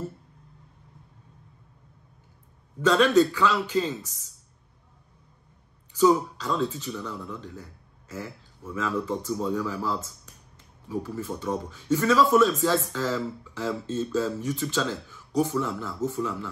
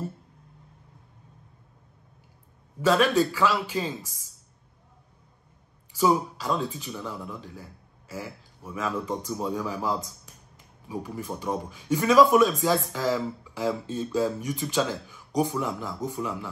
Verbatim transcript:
Now then they crown kings. So I don't teach you now, and I don't learn. Eh? Well, me I don't talk too much in my mouth. No put me for trouble. If you never follow M C I's um, um, um, YouTube channel, go follow him now. Go follow him now.